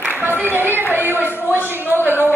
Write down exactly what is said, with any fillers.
В последнее время появилось очень много новых